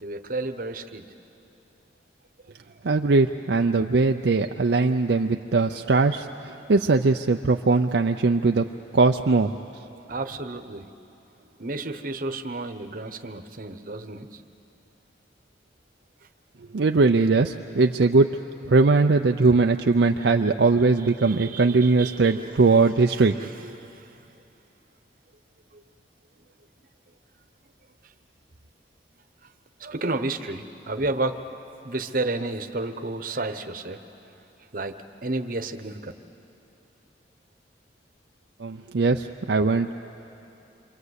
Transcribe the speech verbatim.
They were clearly very skilled. Agreed, and the way they align them with the stars, it suggests a profound connection to the cosmos. Absolutely. It makes you feel so small in the grand scheme of things, doesn't it? It really does. It's a good reminder that human achievement has always become a continuous thread throughout history. Speaking of history, have you ever visited any historical sites yourself? Like anywhere significant? Um, yes, I went